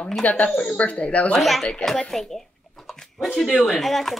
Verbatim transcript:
You got that for your birthday. That was what? your birthday gift. Birthday gift. What you doing? I got the